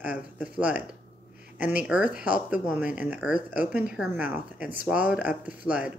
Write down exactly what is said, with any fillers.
of the flood. And the earth helped the woman, and the earth opened her mouth and swallowed up the flood